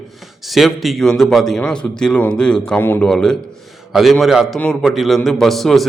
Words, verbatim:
சேஃப்டிக்கு வந்து பார்த்திங்கன்னா சுற்றிலும் வந்து காம்பவுண்ட் வால். அதே மாதிரி அத்தனூர்பட்டியிலேருந்து பஸ் வசதி